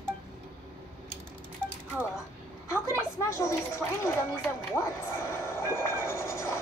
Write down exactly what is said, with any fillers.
Huh. How can I smash all these training dummies at once?